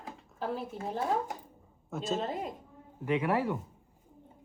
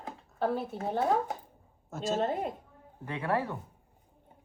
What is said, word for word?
अब मेथी में लगा। अच्छा देखना ही तो